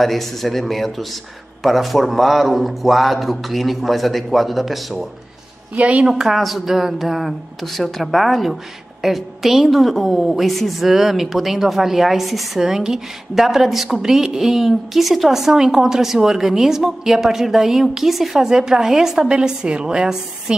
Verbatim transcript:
esses elementos para formar um quadro clínico mais adequado da pessoa. E aí, no caso da, da, do seu trabalho, é, tendo o, esse exame, podendo avaliar esse sangue, dá para descobrir em que situação encontra-se o organismo e, a partir daí, o que se fazer para restabelecê-lo. É assim